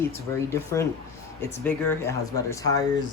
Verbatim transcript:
It's very different. It's bigger, it has better tires.